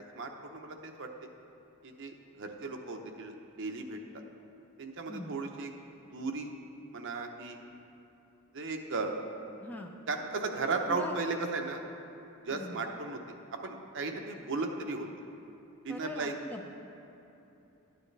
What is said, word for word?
Smartphone मला तेच वाटते, की जे घरचे लोक होते जे डेली भेटतात, त्यांच्यामध्ये थोडीशी एक दुरी म्हणा, की जे एक अ, हां. त्यात कसं घरात राहून मग पहिले कसं आहे ना, जेव्हा हं. स्मार्टफोन होते आपण काही ना काही बोलत तरी होतो. खरं डिनरला एक वाटलं.